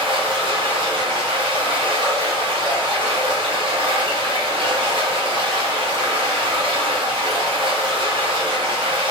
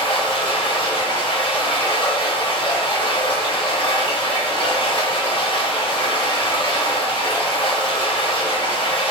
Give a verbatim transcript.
(no speech)